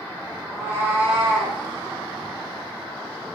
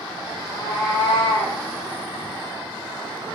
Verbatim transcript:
(no speech)